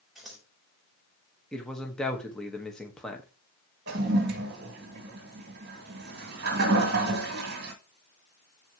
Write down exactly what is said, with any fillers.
It was undoubtedly the missing planet.